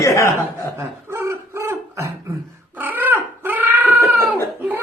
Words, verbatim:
Yeah.